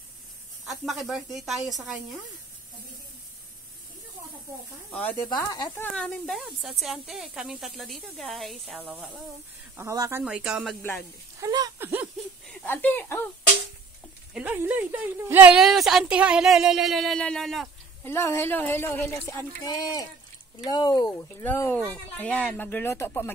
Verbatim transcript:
At maki-birthday tayo sa kanya. O, oh, diba? Ito ang aming bebs. At si Ante, kaming tatlo dito, guys. Hello, hello. O, hawakan mo. Ikaw mag-vlog. Hala! Ante, oh! Hello, hello, hello, hello. Hello, hello, hello, si Ante, ha? Hello, hello, hello, hello, hello, hello. Hello, hello, hello, hello, si Ante. Hello, hello. Ayan, magluluto po.